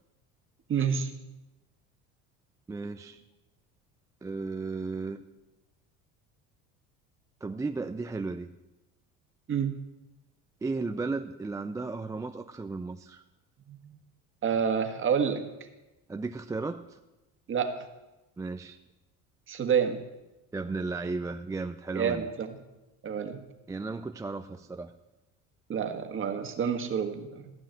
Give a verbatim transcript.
ماشي. ماشي. أه... طب دي بقى دي حلوة دي. مم. ايه البلد اللي عندها اهرامات اكتر من مصر؟ آه أقول لك. اديك اختيارات. لا. ماشي. السودان. يا ابن اللعيبة، جامد، حلوة منك. جامد صح. أقول لك. يعني انا ما كنتش اعرفها الصراحة. لا لا، ما- السودان مشهورة جدا.